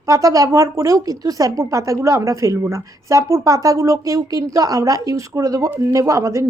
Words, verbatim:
পাতা ব্যবহার করেও কিন্তু শ্যাম্পুর পাতাগুলো আমরা ফেলবো না। শ্যাম্পুর পাতাগুলোকেও কিন্তু আমরা ইউজ করে দেবো নেব আমাদের